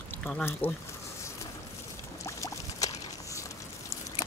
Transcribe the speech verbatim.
Đó là ui